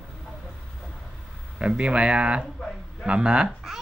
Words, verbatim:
干邊位啊？媽媽？